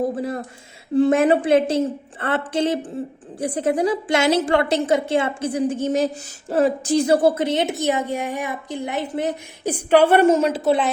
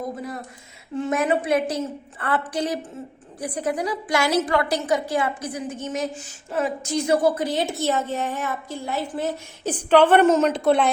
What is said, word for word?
वो बना मैनिपुलेटिंग, आपके लिए जैसे कहते हैं ना प्लानिंग प्लॉटिंग करके आपकी ज़िंदगी में चीज़ों को क्रिएट किया गया है, आपकी लाइफ में इस टॉवर मोमेंट को लाया